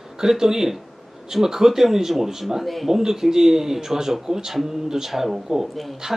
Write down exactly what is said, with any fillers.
그랬더니 정말 그것 때문인지 모르지만 네. 몸도 굉장히 네. 좋아졌고 잠도 잘 오고 네.